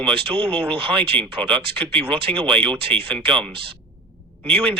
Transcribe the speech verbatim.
Almost all oral hygiene products could be rotting away your teeth and gums. New